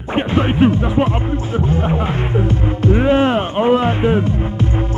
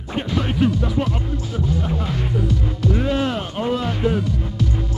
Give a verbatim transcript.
Get thirty-two, that's what I'm... Yeah, alright then.